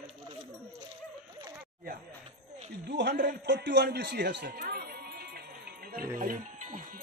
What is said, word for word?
Yeah, it's two hundred forty-one B C, yes, sir. Yeah.